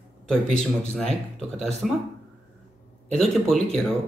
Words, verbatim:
το επίσημο της Nike, το κατάστημα, εδώ και πολύ καιρό